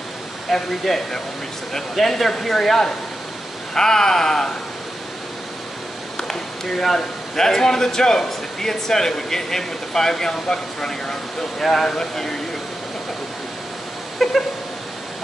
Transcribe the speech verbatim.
every day. That won't reach the deadline. Then they're periodic. Ah! Periodic. That's Maybe. one of the jokes. If he had said it, would get him with the five gallon buckets running around the building. Yeah, lucky you're you.